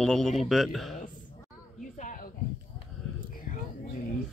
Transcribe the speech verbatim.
a little bit. Yes. You saw, okay.